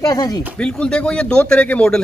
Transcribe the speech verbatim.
कैसा जी? बिल्कुल, देखो ये दो तरह के मॉडल